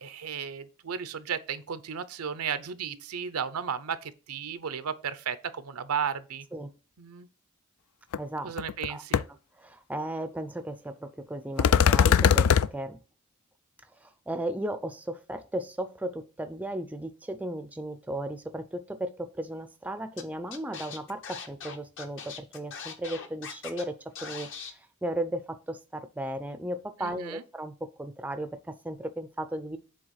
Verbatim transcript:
e tu eri soggetta in continuazione a giudizi da una mamma che ti voleva perfetta come una Barbie. Sì. Mh. Cosa Esatto, ne pensi? esatto. Eh, penso che sia proprio così, ma perché, ehm, io ho sofferto e soffro tuttavia il giudizio dei miei genitori, soprattutto perché ho preso una strada che mia mamma da una parte ha sempre sostenuto, perché mi ha sempre detto di scegliere ciò che mi mi avrebbe fatto star bene. Mio papà invece Mh-mh. era un po' contrario, perché ha sempre pensato: "Devi